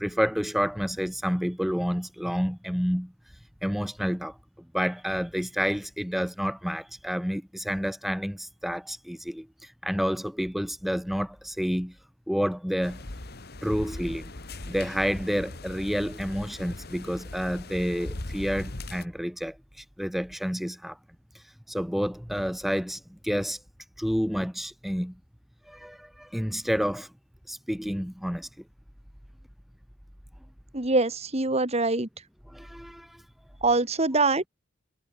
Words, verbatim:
prefer to short message. Some people wants long em- emotional talk, but uh, the styles it does not match. Uh, misunderstanding starts easily, and also people does not say what the true feeling. They hide their real emotions because uh, they feared and reject rejections is happen. So both uh, sides guess too much in, instead of speaking honestly. Yes, you are right. Also, that